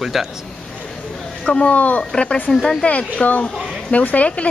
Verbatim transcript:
dificultades. Como representante de EDCOM, me gustaría que les